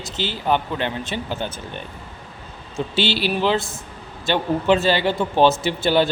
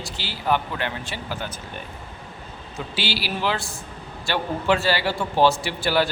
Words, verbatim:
की आपको डायमेंशन पता चल जाएगी। तो टी इनवर्स जब ऊपर जाएगा तो पॉजिटिव चला